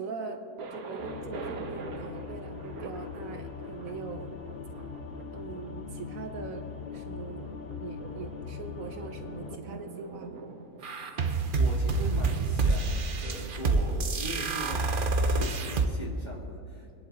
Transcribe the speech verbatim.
除了这个工作方面的未来目标，那有没有嗯其他的什么你你生活上什么其他的计划吗？我其实蛮期待的做，因为线上的